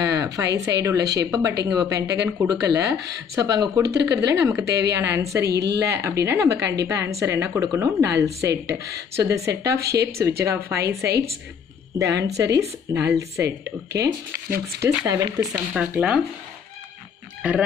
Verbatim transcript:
Five side உள்ள shape. But இங்கே Pentagon கொடுக்கல. ஸோ அப்போ அங்கே கொடுத்துருக்கிறதுல நமக்கு தேவையான ஆன்சர் இல்லை அப்படின்னா நம்ம கண்டிப்பாக ஆன்சர் என்ன கொடுக்கணும்? null set. So the set of shapes which have five sides, the answer is null set. Okay, next seventh sum பார்க்கலாம்.